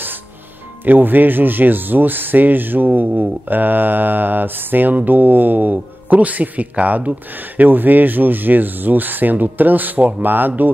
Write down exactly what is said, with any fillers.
eu vejo Jesus seja, uh, sendo crucificado, eu vejo Jesus sendo transformado